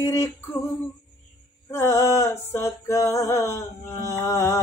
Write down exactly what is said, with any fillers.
diriku rasakan.